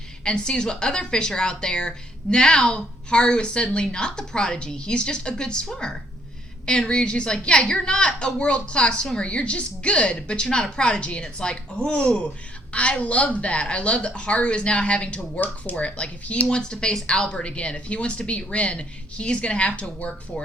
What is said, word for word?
and sees what other fish are out there, now Haru is suddenly not the prodigy. He's just a good swimmer. And Ryuji's like, yeah, you're not a world-class swimmer. You're just good, but you're not a prodigy. And it's like, oh, I love that. I love that Haru is now having to work for it. Like, if he wants to face Albert again, if he wants to beat Rin, he's going to have to work for it.